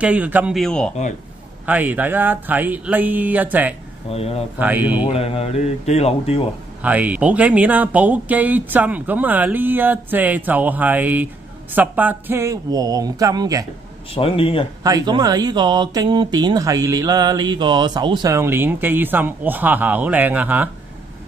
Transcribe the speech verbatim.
機嘅金標喎。係係，大家睇呢一隻係啊，係好靚啊！啲機柳雕啊，係補機面啦，補機針。咁啊，呢一隻就係十八 K 黃金嘅上鏈嘅。係咁啊，呢個經典系列啦，呢個手上鏈機芯，哇，好靚啊嚇！